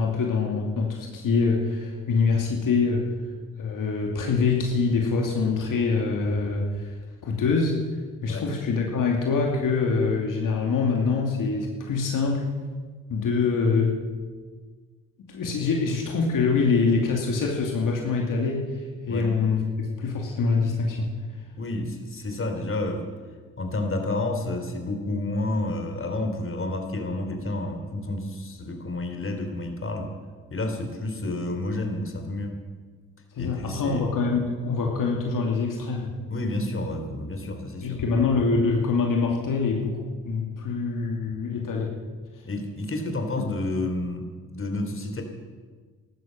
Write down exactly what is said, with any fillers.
Un peu dans dans tout ce qui est, heu, université, heu heu, privée qui, des fois, sont très, heu, coûteuses. Mais je trouve, Ouais. je suis d'accord avec toi que, heu, généralement, maintenant, c'est c'est plus simple de, heu de si j'ai je trouve que oui, les les classes sociales se sont vachement étalées et Ouais. on ne fait plus forcément la distinction. Oui, c'est c'est ça. Déjà, heu, en termes d'apparence, heu, c'est beaucoup moins, heu avant, on pouvait remarquer vraiment quelqu'un en fonction de s de comment il est, de comment il parle et là, c'est plus, heu, homogène, donc c'est un peu mieux C'est et ça. puis Après, on voit c'est quand même on voit quand même toujours les extrêmes. Oui, bien sûr, ouais, bah, bien sûr, ça, c'est Juste sûr. que maintenant, le le commun des mortels est beaucoup, mmh, plus étalé. Et et qu'est-ce que tu en penses de, mmh, de notre société